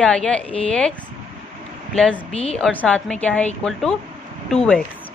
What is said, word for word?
आ गया ए x plus B और साथ में क्या है इक्वल टू टू एक्स।